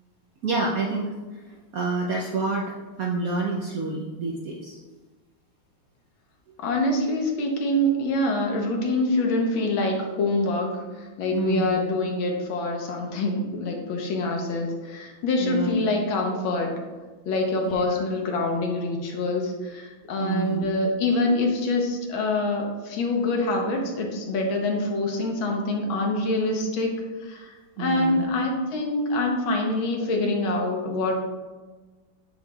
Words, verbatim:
Yeah, I think uh, that's what I'm learning slowly these days. Honestly speaking, yeah, routine shouldn't feel like homework, like we are Mm, doing it for something, like pushing ourselves. They should yeah, feel like comfort, like your yeah. personal grounding rituals. And Mm, uh, even if just a few good habits, it's better than forcing something unrealistic. yeah. And I think I'm finally figuring out what